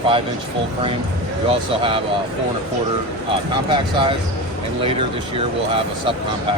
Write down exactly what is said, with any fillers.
five inch full frame. We also have a four and a quarter uh, compact size, and later this year we'll have a subcompact